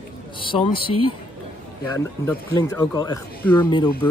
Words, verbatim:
Sansi. Ja, en dat klinkt ook al echt puur Middelburg.